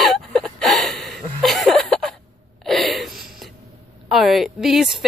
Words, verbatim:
Alright, these